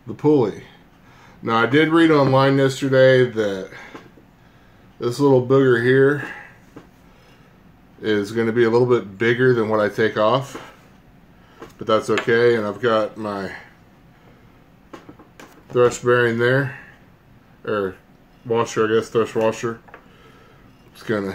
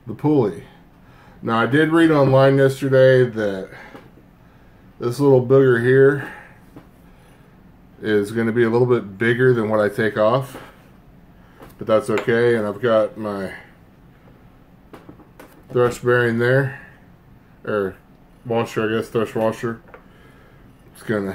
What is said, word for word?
the pulley. Now I did read online yesterday that this little booger here is going to be a little bit bigger than what I take off, but that's okay. And I've got my thrust bearing there, or washer, I guess, thrust washer. It's gonna